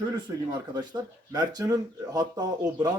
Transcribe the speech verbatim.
şöyle söyleyeyim arkadaşlar. Mertcan'ın hatta o Brand